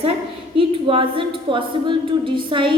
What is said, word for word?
It wasn't possible to decide